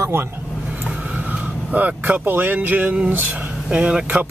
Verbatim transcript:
One. A couple engines and a couple